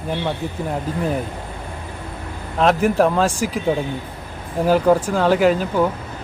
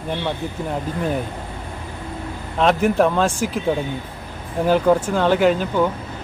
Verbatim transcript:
ഞാൻ മദ്യത്തിന് അടിമയായി. ആദ്യം തമാശയ്ക്ക് തുടങ്ങി, എന്നാൽ കുറച്ച് നാൾ കഴിഞ്ഞപ്പോൾ